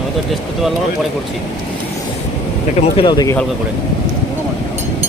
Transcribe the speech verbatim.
আমি তো টেস্ট করতে পারলাম না, পরে করছি। একটা মুখে দাও দেখি হালকা করে।